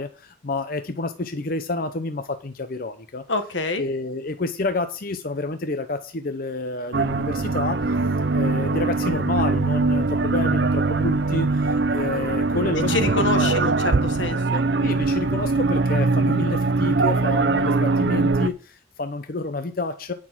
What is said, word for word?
ma è tipo una specie di Grey's Anatomy, ma fatto in chiave ironica. Okay. E e questi ragazzi sono veramente dei ragazzi delle dell'università, ehm, dei ragazzi normali, non troppo belli, non troppo brutti, ehm, con le E loro ci riconosci in un certo senso? Sì, mi ci riconosco perché fanno mille fatiche, fanno mille sbattimenti, fanno anche loro una vitaccia.